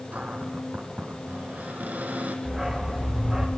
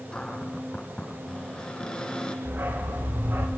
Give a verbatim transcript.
(no speech)